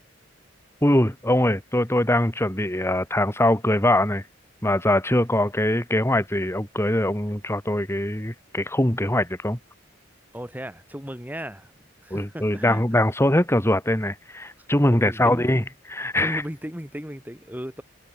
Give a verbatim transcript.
Ui, ui, ông ơi, tôi tôi đang chuẩn bị ờ, tháng sau cưới vợ này, mà giờ chưa có cái kế hoạch gì. Ông cưới rồi ông cho tôi cái cái khung kế hoạch được không? Ồ thế à, chúc mừng nhá. Ui, ui, đang đang sốt hết cả ruột đây này. Chúc mừng để Bình sau đi. tĩnh, ừ, bình tĩnh, bình tĩnh, bình tĩnh. Ừ,